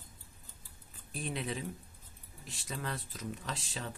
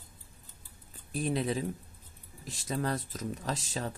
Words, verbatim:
iğnelerim işlemez durumda. Aşağıda